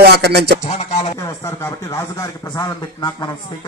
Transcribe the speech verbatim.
అక్కడి నుంచి చాలా కాలం వస్తారు కాబట్టి రాజుగారికి ప్రసాదం పెట్టి నాకు మనం